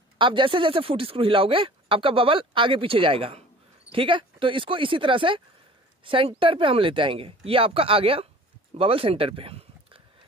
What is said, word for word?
आप जैसे जैसे फुट स्क्रू हिलाओगे आपका बबल आगे पीछे जाएगा, ठीक है। तो इसको इसी तरह से सेंटर पे हम लेते आएंगे। ये आपका आ गया बबल सेंटर पे।